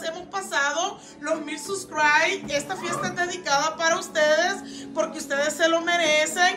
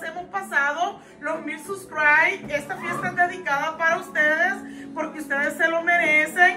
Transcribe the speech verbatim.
Hemos pasado los mil subscribes. Esta fiesta es dedicada para ustedes porque ustedes se lo merecen.